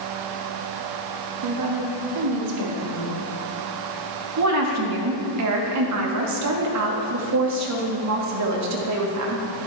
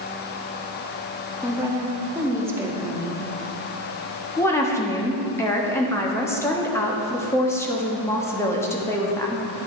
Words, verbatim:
I read the newspaper. One afternoon, Eric and Ira started out for the Forest Children's Moss Village to play with them.